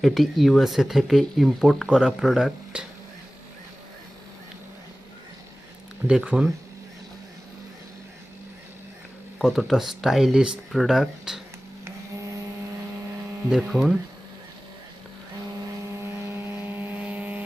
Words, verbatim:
এটি ইউএসএ থেকে ইম্পোর্ট করা প্রোডাক্ট। দেখুন কতটা স্টাইলিশ প্রোডাক্ট। দেখুন